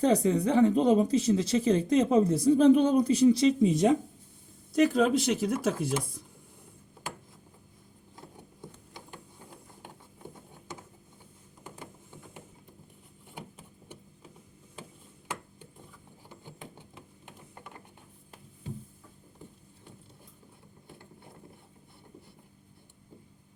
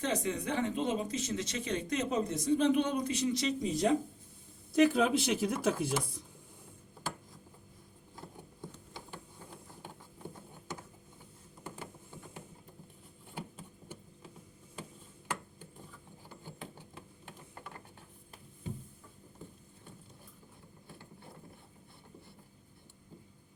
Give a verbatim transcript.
İsterseniz de hani dolabın fişini de çekerek de yapabilirsiniz. Ben dolabın fişini çekmeyeceğim. Tekrar bir şekilde takacağız.